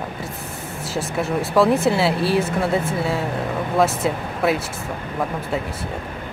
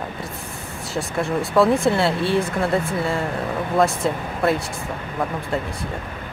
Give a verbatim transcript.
Сейчас скажу, исполнительная и законодательная власти правительства в одном здании сидят.